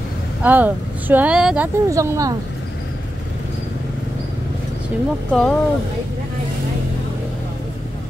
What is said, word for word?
Ờ, xuế đã tư rong mà. Chỉ một có